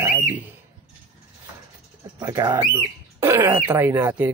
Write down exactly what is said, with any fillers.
Daddy. Pag ano, try natin